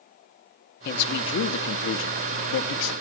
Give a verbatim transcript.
Hence we drew the conclusion that